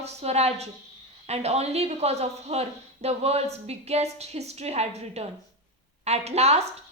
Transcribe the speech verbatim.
Swaraj, and only because of her the world's biggest history had written. At last,